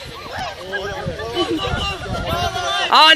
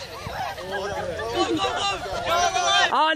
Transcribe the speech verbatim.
Oh,